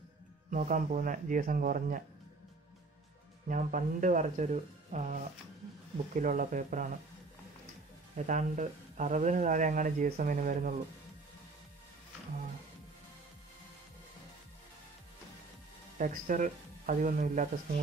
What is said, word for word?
നോക്കാൻ പോകുന്ന G S M കുറഞ്ഞ ഞാൻ പണ്ട് വരച്ചൊരു ബുക്കിലുള്ള പേപ്പറാണ്. ഏതാണ്ട് അറുപതിന് താഴെ അങ്ങനെ ജി എസ് എമ്മിന് വരുന്നുള്ളൂ. ടെക്സ്ചർ അധികമൊന്നും ഇല്ലാത്ത സ്മൂത്ത്